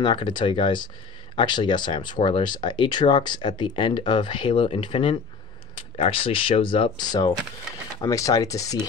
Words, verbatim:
I'm not going to tell you guys. Actually, yes, I am. Spoilers. Uh, Aatrox at the end of Halo Infinite actually shows up, so I'm excited to see